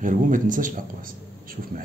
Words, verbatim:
غير هو ما تنساش الاقواس. شوف معايا